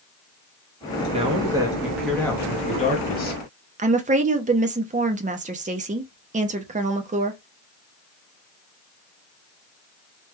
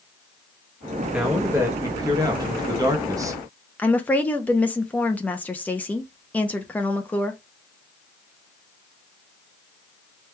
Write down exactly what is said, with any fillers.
Found that you peered out into the darkness. I'm afraid you have been misinformed, Master Stacy, answered Colonel McClure.